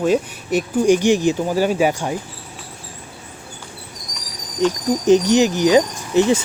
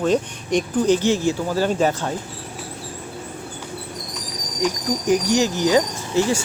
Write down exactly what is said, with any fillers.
হয়ে একটু এগিয়ে গিয়ে তোমাদের আমি দেখাই, একটু এগিয়ে গিয়ে এই যে